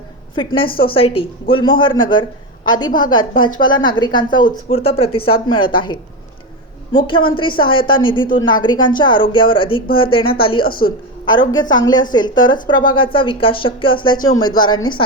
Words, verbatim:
Fitness society गुलमोहर नगर आदी भागात भाजपाला नागरिकांचा उत्स्फूर्त प्रतिसाद मिळत आहे। मुख्यमंत्री सहायता निधीतून नागरिकांच्या आरोग्यावर अधिक भर देण्यात आली असून आरोग्य चांगले असेल तरच प्रभागाचा विकास शक्य असल्याचे उमेदवारांनी सांगितले।